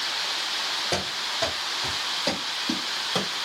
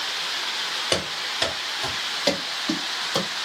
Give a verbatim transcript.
(no speech)